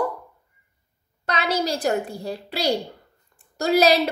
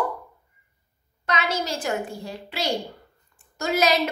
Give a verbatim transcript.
पानी में चलती है ट्रेन, तो लैंड